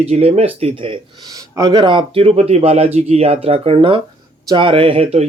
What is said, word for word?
जिले में स्थित है। अगर आप तिरुपति बालाजी की यात्रा करना चाह रहे हैं तो